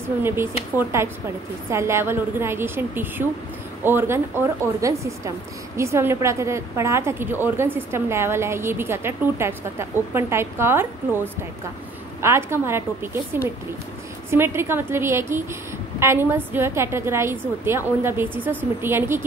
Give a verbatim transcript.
हमने basic four types पढ़े थे, cell level organisation, tissue, organ और ऑर्गन सिस्टम, जिसमें हमने पढ़ा पढ़ा था कि जो ऑर्गन सिस्टम लेवल है ये भी क्या होता है, टू टाइप्स का होता है, ओपन टाइप का और क्लोज टाइप का। आज का हमारा टॉपिक है सिमेट्री। सिमेट्री का मतलब ये है कि एनिमल्स जो है कैटेगराइज होते हैं on the basis of symmetry, यानी कि